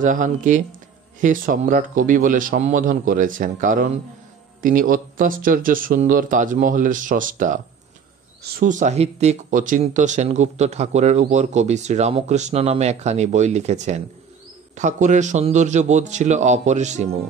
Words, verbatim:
শাহজাহানকে হে সম্রাট কবি বলে সম্বোধন করেছেন, কারণ তিনি অত্যাশ্চর্য সুন্দর তাজমহলের স্রষ্টা। সুসাহিত্যিক অচিন্ত সেনগুপ্ত ঠাকুরের উপর কবি শ্রীরামকৃষ্ণ নামে একখানি বই লিখেছেন। ঠাকুরের সৌন্দর্যবোধ ছিল অপরিসীম।